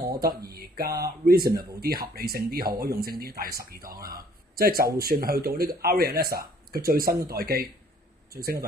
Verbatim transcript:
我覺得而家 reasonable 啲、合理性啲、可用性啲，大約十二檔啦嚇。即係就算去到呢個 Arri Alexa 佢最新一代機，最新一代